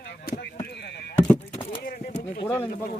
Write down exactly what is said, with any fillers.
கூட இந்த பக்கம்